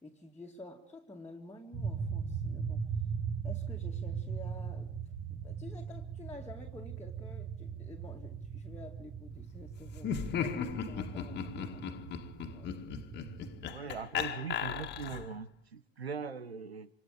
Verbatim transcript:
étudier soit, soit en Allemagne ou en France. Mais bon, est-ce que j'ai cherché à... Tu sais, quand tu n'as jamais connu quelqu'un, tu... bon, je, je vais appeler pour dire, c'est vrai. Oui, après, oui, c'est vrai que tu, tu as...